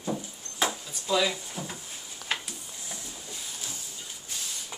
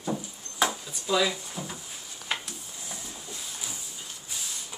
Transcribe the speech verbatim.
Let's play.